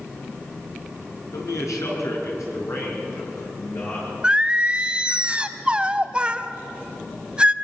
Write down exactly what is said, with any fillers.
He'll be a shelter against the rain, but not